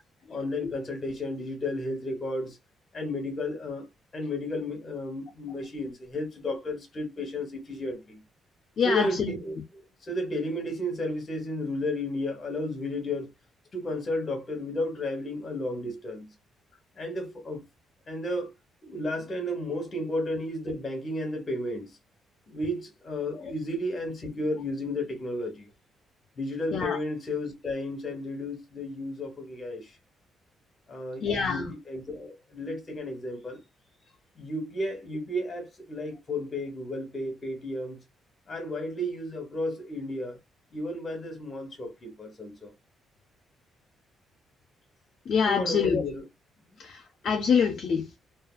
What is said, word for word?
online consultation, digital health records, and medical uh, and medical um, machines helps doctors treat patients efficiently. So Yeah, the absolutely. so the telemedicine services in rural India allows villagers to consult doctor without traveling a long distance. And the f- of- and the last and the most important is the banking and the payments, which uh, easily and secure using the technology. Digital Yeah, payment saves times and reduce the use of a cash. Uh, yeah, you, exa- let's take an example. U P I, U P I apps like PhonePe, Google Pay, Paytms are widely used across India, even by the small shopkeepers also. yeah, So what about absolutely. you? Absolutely.